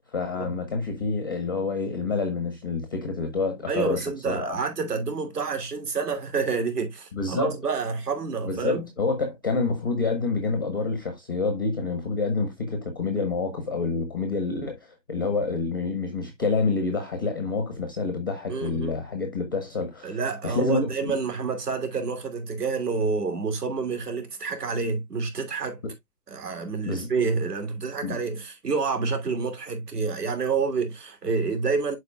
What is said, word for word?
بالضبط. فما كانش في اللي هو إيه، الملل من الش الفكرة اللي تقعد أيوه، أكرّر بس أنت الشخصية. قعدت تقدّمه بتاع عشرين سَنة يعني خلاص بالضبط، بقى ارحمنا، فاهم؟ بالضبط. هو ك كان المفروض يقدّم بجانب أدوار الشخصيات دي، كان المفروض يقدّم فكرة الكوميديا المواقف أو الكوميديا ال اللي هو ال مش مش الكلام اللي بيضحّك، لأ المواقف نفسها اللي بتضحّك إمم، إمم. والحاجات اللي بتحصل، لأ، مش هو لازم دايمًا محمد سعد كان واخد اتجاه إنه مُصمِّم يخلّيك تضحك عليه، مش ب تضحك ع من بالض الإفيه، لأ أنت بتضحك إمم. عليه، يُقع بشكل مضحك، ي يعني هو ب آآ دايمًا